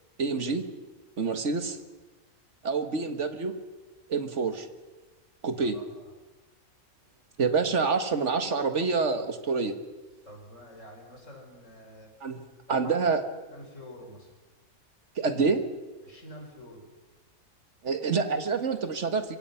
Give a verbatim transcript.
اي ام جي من مرسيدس او بي ام دبليو ام أربعة كوبيه يا باشا. عشرة من عشرة، عربيه اسطوريه. طب يعني مثلا عن- عندها ألف يورو مثلا، قد ايه؟ عشرين ألف يورو. لا عشرين ألف يورو انت مش هتعرف